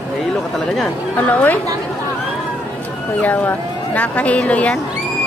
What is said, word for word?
Nahilo ka talaga yan. Hala, oy. Kuyawa. Nakahilo yan.